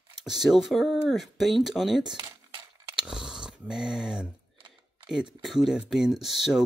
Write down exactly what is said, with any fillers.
silver paint on it. Oh, man, it could have been so